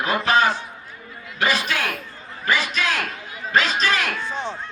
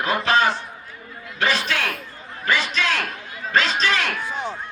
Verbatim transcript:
বৃষ্টি বৃষ্টি বৃষ্টি